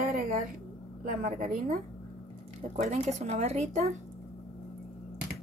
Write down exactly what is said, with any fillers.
Voy a agregar la margarina. Recuerden que es una barrita.